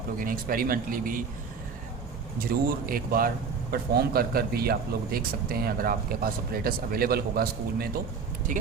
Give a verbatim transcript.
आप लोग इन्हें एक्सपेरिमेंटली भी ज़रूर एक बार परफॉर्म कर कर भी आप लोग देख सकते हैं, अगर आपके पास ऑपरेटर्स अवेलेबल होगा स्कूल में तो। ठीक है।